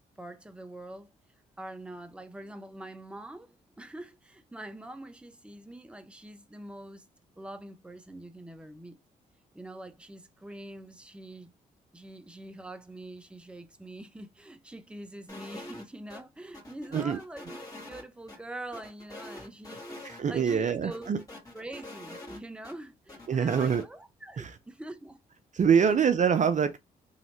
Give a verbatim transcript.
parts of the world are not like, for example, my mom. My mom, when she sees me, like, she's the most loving person you can ever meet. You know, like, she screams, she she she hugs me, she shakes me, she kisses me. You know, she's oh, like this beautiful girl, and you know, and she like she just Yeah, goes crazy. You know, and I'm like, yeah. oh. To be honest, I don't have that